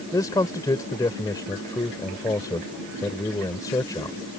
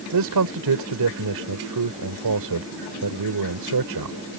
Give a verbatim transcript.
This constitutes the definition of truth and falsehood that we were in search of.